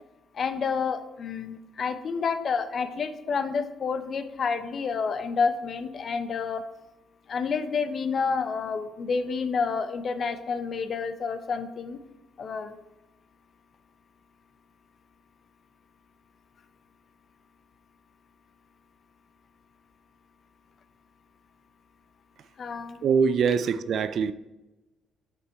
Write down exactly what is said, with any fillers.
And uh, mm, I think that uh, athletes from the sports get hardly uh, endorsement, and uh, unless they win a, uh, they win uh, international medals or something. Uh, uh, Oh, yes, exactly.